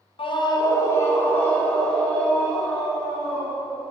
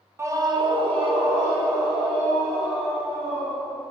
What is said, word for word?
(no speech)